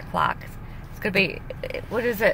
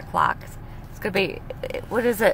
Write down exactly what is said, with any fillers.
clock. It's going to be, what is it?